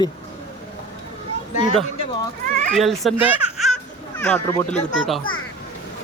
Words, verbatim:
ഇതാ എൽസന്റെ water bottle കിട്ടി കേട്ടോ.